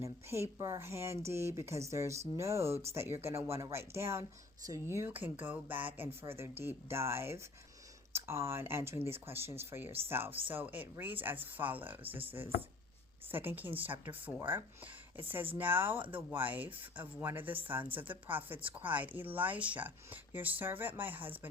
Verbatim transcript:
and paper handy because there's notes that you're going to want to write down so you can go back and further deep dive on answering these questions for yourself. So it reads as follows. This is Second Kings chapter four. It says, "Now the wife of one of the sons of the prophets cried, 'Elisha, your servant, my husband,